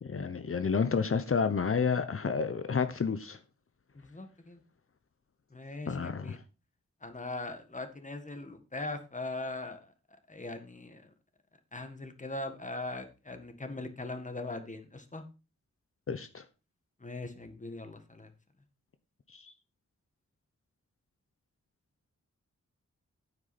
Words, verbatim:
يعني يعني لو انت مش عايز تلعب معايا ه- هات فلوس. بالظبط كده. ماشي يا آه، كبير. انا دلوقتي نازل وبتاع ف يعني هنزل كده ابقى نكمل كلامنا ده بعدين، قشطة. قشطة. ماشي يا كبير، يلا سلام سلام.